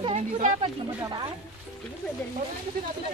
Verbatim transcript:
Pwede dito? Pwede natin